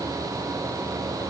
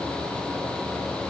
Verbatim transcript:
(no speech)